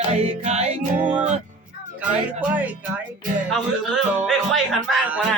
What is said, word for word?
ไก่ขายงัวขายควายขายแกะเอาเออเออไอ้ควายขันมากกว่า